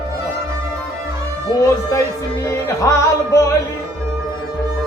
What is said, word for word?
বুঝতেছি হাল বলি